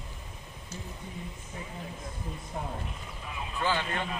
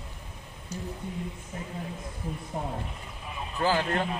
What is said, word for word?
fifteen seconds to start.